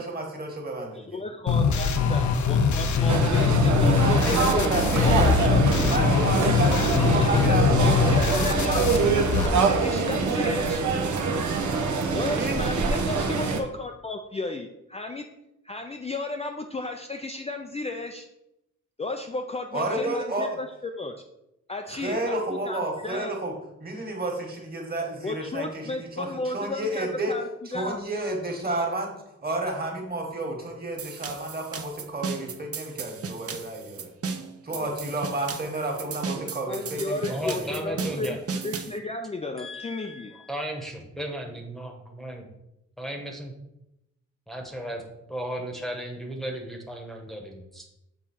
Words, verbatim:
مسیراشو ببنده. حمید حمید یار من بود تو هشتا کشیدم زیرش داشت با کارت مافیایی داشته باش خیلی خوب بابا خیلی خوب میدونی واسه چی دیگه زیرش نکشیدی چون چون یه عده چون یه عده شهروند آره همین مافیا بود چون یه عده شهروند رفتن واسه کاوری فکر نمی‌کردی دوباره رای بیاره تو آتیلا بحثای رفته بودن واسه کاوری فکر نمی‌کردی دمتون گرم نگم میدادم چی میگی تایم شد ببندید ما تایم مثل هر چقدر با حال چالنجی بود ولی بی تایم هم داریم